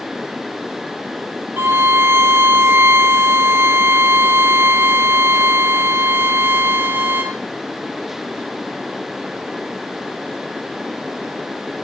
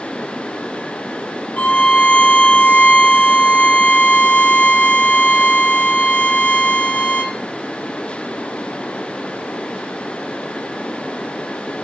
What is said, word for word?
(no speech)